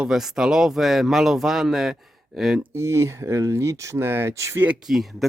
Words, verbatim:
stalowe, malowane i liczne ćwieki